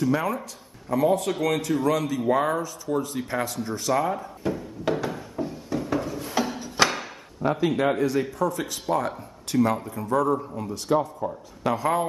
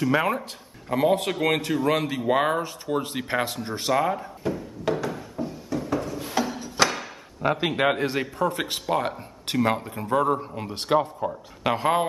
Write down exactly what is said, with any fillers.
To mount it, I'm also going to run the wires towards the passenger side. And I think that is a perfect spot to mount the converter on this golf cart. Now, how